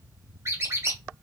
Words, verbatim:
(no speech)